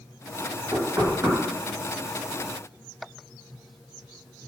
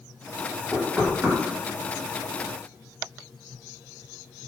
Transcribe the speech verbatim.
(no speech)